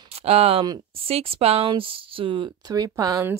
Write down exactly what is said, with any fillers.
um six pounds to three pounds